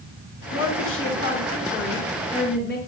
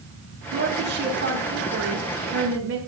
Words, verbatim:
What is she about to do?